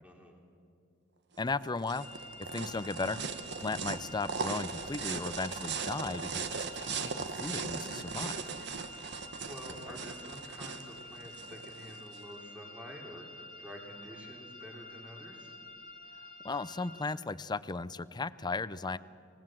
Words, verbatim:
And after a while, if things don't get better, the plant might stop growing completely or eventually die because it just can't get the food it needs to survive. Well, are there some kinds of plants that can handle low sunlight or dry conditions better than others? Well, some plants like succulents or cacti are designed